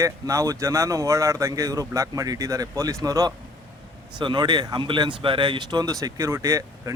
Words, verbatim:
ನಾವು ಜನನೂ ಓಡಾಡ್ದಂಗೆ ಇವರು ಬ್ಲಾಕ್ ಮಾಡಿ ಇಟ್ಟಿದ್ದಾರೆ ಪೊಲೀಸ್ನವರು. ಸೊ ನೋಡಿ, ಆಂಬುಲೆನ್ಸ್ ಬೇರೆ, ಇಷ್ಟೊಂದು ಸೆಕ್ಯೂರಿಟಿ.